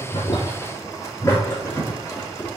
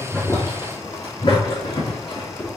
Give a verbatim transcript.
(no speech)